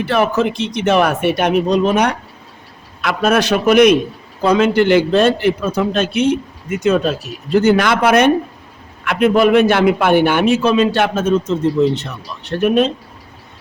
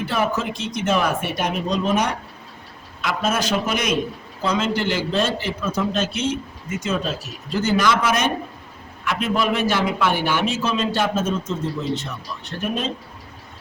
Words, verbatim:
এটা অক্ষরে কি কি দেওয়া আছে এটা আমি বলবো না, আপনারা সকলেই কমেন্টে লিখবেন এই প্রথমটা কি দ্বিতীয়টা কি। যদি না পারেন আপনি বলবেন যে আমি পারি না, আমি কমেন্টে আপনাদের উত্তর দিব ইনশাআল্লাহ। সেজন্য